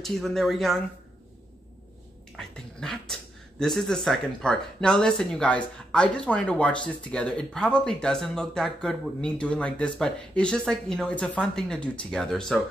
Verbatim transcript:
teeth when they were young? I think not. This is the second part. Now listen, you guys, I just wanted to watch this together. It probably doesn't look that good with me doing like this, but it's just like, you know, it's a fun thing to do together. So